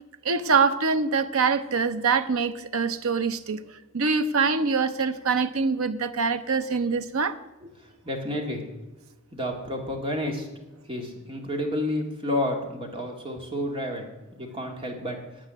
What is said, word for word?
It's often the characters that makes a story stick. Do you find yourself connecting with the characters in this one? Definitely. The protagonist is incredibly flawed but also so driven. You can't help but